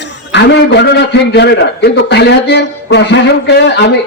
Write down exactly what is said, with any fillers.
আমি ঘটনা ঠিক জানি না, কিন্তু কালিহাতীর প্রশাসনকে আমি